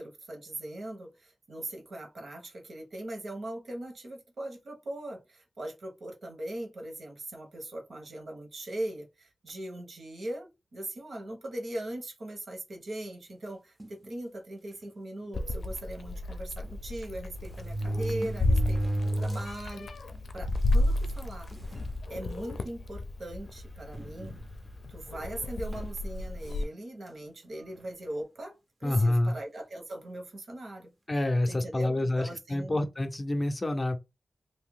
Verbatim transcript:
pelo que tu tá dizendo, não sei qual é a prática que ele tem, mas é uma alternativa que tu pode propor. Pode propor também, por exemplo, se é uma pessoa com a agenda muito cheia, de um dia, dizer assim: "Olha, não poderia antes de começar o expediente, então, ter trinta, trinta e cinco minutos, eu gostaria muito de conversar contigo a respeito da minha carreira, a respeito do meu trabalho", pra quando tu falar: "É muito importante para mim", tu vai acender uma luzinha nele, na mente dele, ele vai dizer: "Opa, preciso Aham. parar e dar atenção para o meu funcionário", É, tu essas entendeu? palavras eu Então acho que são assim importantes de mencionar.